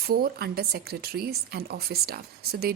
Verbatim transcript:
four under secretaries and office staff. So they